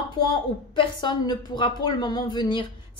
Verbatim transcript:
un point où personne ne pourra pour le moment venir